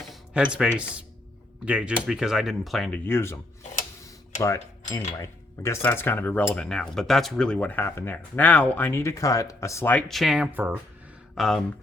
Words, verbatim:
headspace gauges because I didn't plan to use them. But anyway, I guess that's kind of irrelevant now. But that's really what happened there. Now I need to cut a slight chamfer um,